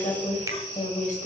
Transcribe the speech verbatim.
Tapos, always